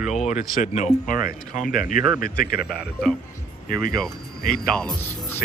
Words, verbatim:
Lord, it said no. All right, calm down. You heard me thinking about it, though. Here we go. eight dollars.